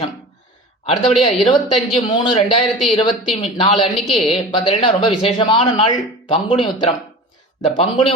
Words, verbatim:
அடுத்தபடியாக இருபத்தஞ்சு மூணு ரெண்டாயிரத்தி இருபத்தி நாலு அன்னைக்கு பார்த்தீங்கன்னா ரொம்ப விசேஷமான நாள் பங்குனி உத்திரம். இந்த பங்குனி